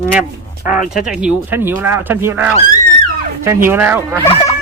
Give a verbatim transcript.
เงียบอ่าฉันจะหิวฉันหิวแล้วฉันหิวแล้วฉันหิวแล้ว